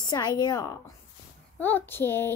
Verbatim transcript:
Sign it off. Okay.